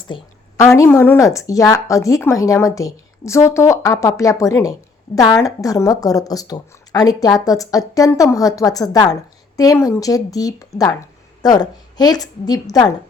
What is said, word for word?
असते आणि म्हणूनच या अधिक महिन्यामध्ये जो तो आपापल्या परीने दान धर्म करत असतो आणि त्यातच अत्यंत महत्त्वाचं दान ते म्हणजे दीपदान। तर हेच दीपदान